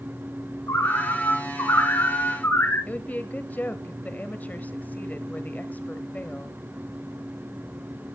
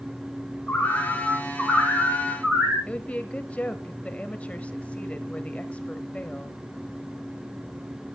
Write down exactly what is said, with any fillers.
It would be a good joke if the amateur succeeded where the expert failed.